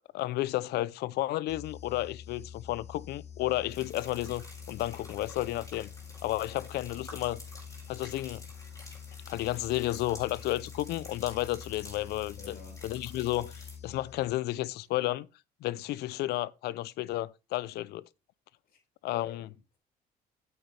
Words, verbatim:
ähm, will ich das halt von vorne lesen oder ich will es von vorne gucken oder ich will es erstmal lesen und dann gucken, weißt du, halt je nachdem. Aber ich habe keine Lust immer, halt deswegen halt die ganze Serie so halt aktuell zu gucken und dann weiterzulesen, weil, weil da, da denke ich mir so, es macht keinen Sinn, sich jetzt zu spoilern, wenn es viel, viel schöner halt noch später dargestellt wird. Ähm,